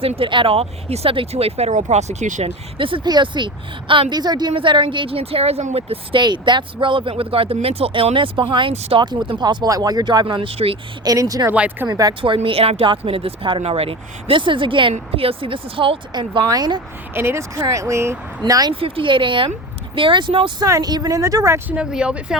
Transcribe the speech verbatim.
exempted at all. He's subject to a federal prosecution. This is P O C. Um, these are demons that are engaging in terrorism with the state. That's relevant with regard to the mental illness behind stalking with impossible light while you're driving on the street and engineered lights coming back toward me, and I've documented this pattern already. This is, again, P O C. This is Holt and Vine, and it is currently nine fifty-eight a.m. There is no sun even in the direction of the Ovid family.